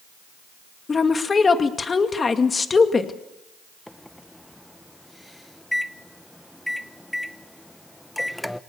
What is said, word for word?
But I'm afraid I'll be tongue-tied and stupid.